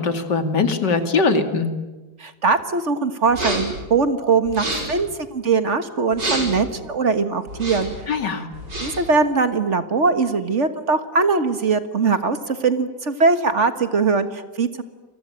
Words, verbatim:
dort früher Menschen oder Tiere lebten. Dazu suchen Forscher in Bodenproben nach winzigen D N A-Spuren von Menschen oder eben auch Tieren. Ah ja. Diese werden dann im Labor isoliert und auch analysiert, um herauszufinden, zu welcher Art sie gehören, wie zum